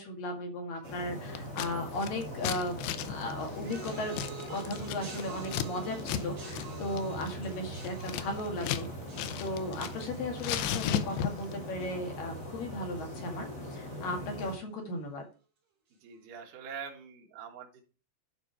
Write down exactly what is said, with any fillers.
শুনলাম এবং আপনার আ অনেক আ আ অভিজ্ঞতার কথাগুলো আসলে অনেক মজার ছিল। তো আসলে বেশ একটা ভালোও লাগলো। তো আপনার সাথে আসলে এই বিষয়ে নিয়ে কথা বলতে পেরে আ খুবই ভালো লাগছে আমার। আপনাকে অসংখ্য ধন্যবাদ। জি, জি। আসলে উম আমার যে